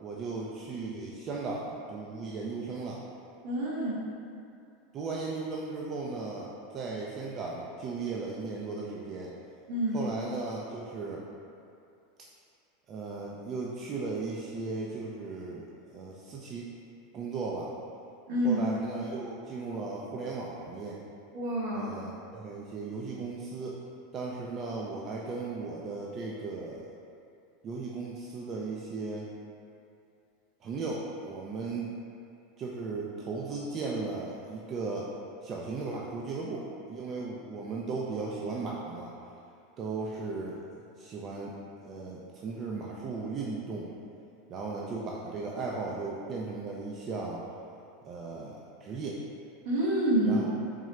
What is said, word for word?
我就去香港读研究生了。嗯读完研究生之后呢，在香港就业了一年多的时间，后来嗯呢，就是呃又去了一些就是呃私企工作吧，后来嗯，呢又进入了互联网行业，哇，呃，那个一些游戏公司。当时呢，我还跟我的这个游戏公司的一些朋友，我们就是投资建了一个小型的马术俱乐部，因为我们都比较喜欢马嘛，都是喜欢呃从事马术运动，然后呢就把这个爱好就变成了一项呃职业，然后。嗯。